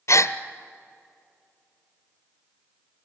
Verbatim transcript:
(no speech)